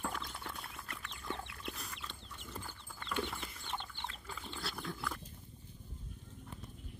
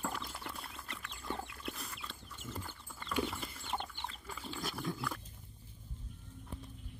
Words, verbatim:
(no speech)